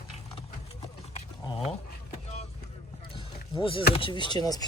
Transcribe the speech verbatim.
O. Wóz jest oczywiście na sprzedaż.